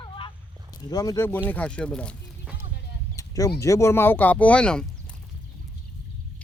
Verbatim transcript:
જો મિત્રો બોરની ખાસિયત બધા કે જે બોરમાં આવો કાપો હોય ને